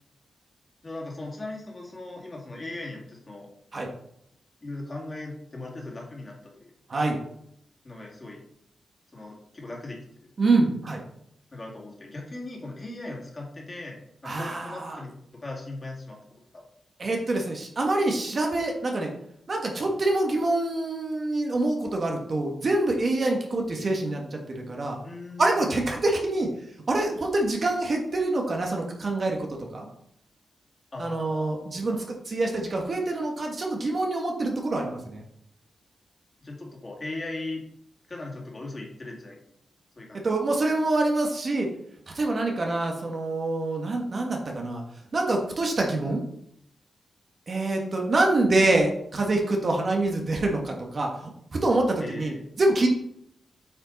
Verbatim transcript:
じゃあなんかその、ちなみにその、その今その エーアイ によってその、はい。いろいろ考えてもらってそれ楽になったという。はい。のがすごい、その結構楽できてる。うん。はい。なんかあると思うんですけど、逆にこの エーアイ を使ってて、なんか困ったりああ。とか心配になってしまったこととか。えっとですね、しあまり調べなんかね、なんかちょっとでも疑問に思うことがあると、全部 エーアイ に聞こうっていう精神になっちゃってるから、うーあれ、これん。結果的に、あれ、ほんとに時間が減ってるのかな、その、か考えることとか。あああ。の、自分つく費やした時間増えてるのかってちょっと疑問に思ってるところはありますね。じゃ、ちょっとこう エーアイがなんかちょっとこう嘘言ってるんじゃないか、そういう感じですか？えっと、もうそれもありますし、例えば何かな、その、なんなんだったかな、なんかふとした疑問？えっと、なんで風邪ひくと鼻水出るのかとか、ふと思った時に、ええ。全部き